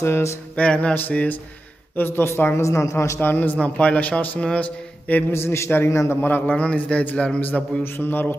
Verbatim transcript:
bəyənərsiniz, öz dostlarınızla, tanışlarınızla paylaşarsınız. Evimizin işləri ilə də maraqlanan izləyicilərimiz də buyursunlar,